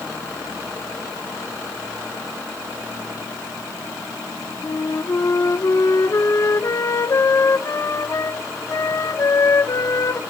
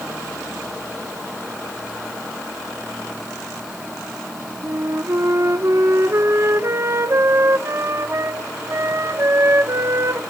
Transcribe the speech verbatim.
(no speech)